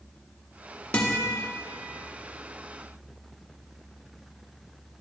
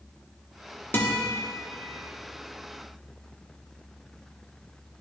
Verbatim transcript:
(no speech)